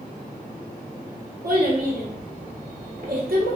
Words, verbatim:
Hola, mira, estamos